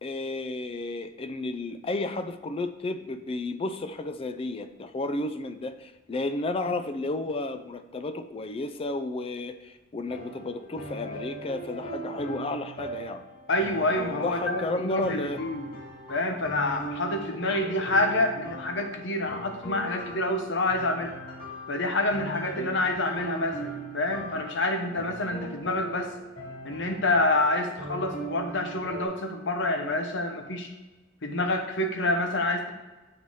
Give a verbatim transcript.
آه، ان ال- اي حد في كليه الطب بيبص لحاجه زي ديت حوار يزمن ده، لان انا اعرف اللي هو مرتباته كويسه و... وانك بتبقى دكتور في امريكا، فده حاجه حلوه، اعلى حاجه يعني. ايوه ايوه، ما هو صح ده اللي الكلام ده بنتكلم ولا ايه؟ فيه. فاهم؟ فانا حاطط في دماغي دي حاجه من حاجات كتير، انا حاطط في دماغي حاجات كتير قوي الصراحه عايز اعملها. فدي حاجه من الحاجات اللي انا عايز اعملها مثلا. فاهم؟ فانا مش عارف انت مثلا انت في دماغك بس ان انت عايز تخلص الحوار بتاع شغلك ده وتسافر بره، يعني مثلا مفيش في دماغك فكره مثلا عايز